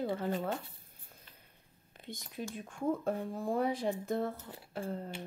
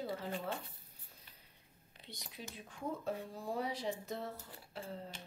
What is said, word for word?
Alors, puisque du coup, euh, moi j'adore euh,